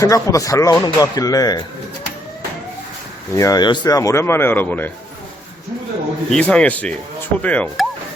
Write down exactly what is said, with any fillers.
생각보다 잘 나오는 것 같길래. 이야, 열쇠함 오랜만에 열어보네. 이상해씨 초대형